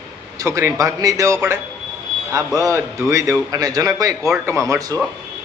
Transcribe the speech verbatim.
છોકરીને ભાગ નહીં દેવો પડે, આ બધુંય દેવું. અને જનકભાઈ કોર્ટમાં મળશું હો,